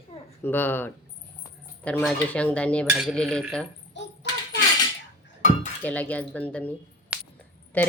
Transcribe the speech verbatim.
बर. तर माझे शेंगदाणे भाजलेले आहेत. केला गॅस बंद मी. तर